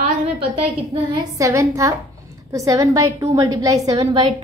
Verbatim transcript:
are हमें पता है कितना है, सेवन था, तो seven by two multiply seven by